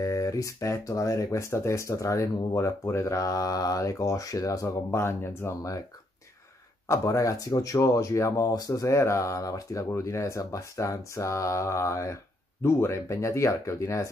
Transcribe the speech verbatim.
eh, rispetto ad avere questa testa tra le nuvole oppure tra le cosce della sua compagna, insomma, ecco. Vabbè ragazzi, con ciò ci vediamo stasera, una partita con l'Udinese abbastanza eh, dura, impegnativa, perché l'Udinese